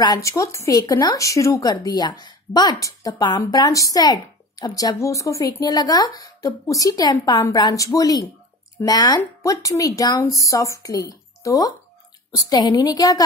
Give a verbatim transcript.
Branch को फेंकना शुरू कर दिया। But the palm branch said, अब जब वो उसको फेंकने लगा तो उसी टाइम पाम ब्रांच बोली, man put me down softly. तो उस टहनी ने क्या कहा?